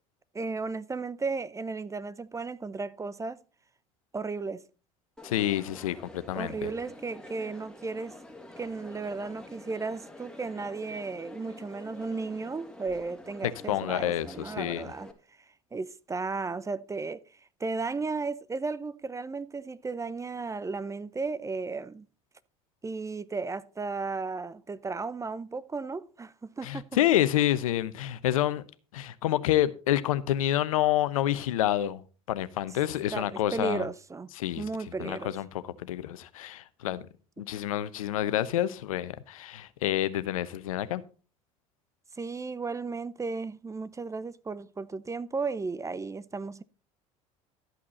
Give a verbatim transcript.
Eh, honestamente, en el internet se pueden encontrar cosas horribles, Sí, sí, sí, completamente. horribles que, que no quieres, que n- de verdad no quisieras tú que nadie, mucho menos un niño, eh, tenga acceso Exponga a eso, eso, ¿no? La sí. verdad, está, o sea, te, te daña, es, es algo que realmente sí te daña la mente, eh, y te hasta te trauma un poco, ¿no? Sí, sí, sí. Eso, como que el contenido no, no vigilado para infantes es Está, una es cosa, peligroso, sí, muy sí, es una cosa un peligroso. poco peligrosa. Claro, muchísimas, muchísimas gracias eh, eh, de tener esta sesión acá. Sí, igualmente. Muchas gracias por, por tu tiempo y ahí estamos